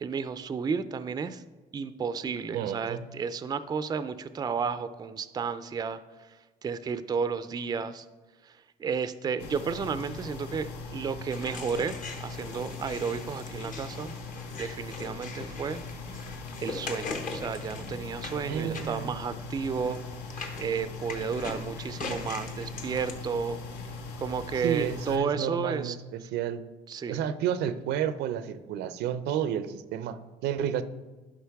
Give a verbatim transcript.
Él me dijo, subir también es imposible, o sea, es, Ujú. es una cosa de mucho trabajo, constancia, tienes que ir todos los días. Este, yo personalmente siento que lo que mejoré haciendo aeróbicos aquí en la casa definitivamente fue el sueño. O sea, ya no tenía sueño, ya estaba más activo, eh, podía durar muchísimo más despierto. Como Sí, que eso todo es eso normal, en es, especial. O sea, sí, activas el cuerpo, la circulación, todo y el sistema. La irrigación